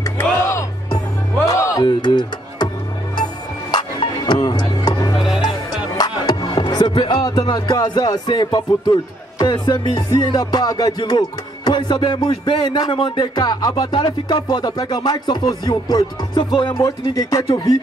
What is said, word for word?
deux, deux. C P A tá na casa sem papo torto. Esse M C ainda paga de louco. Pois sabemos bem, né, meu mano D K? A batalha fica foda, pega Mike, só flowzinho torto. Seu flow é morto, ninguém quer te ouvir.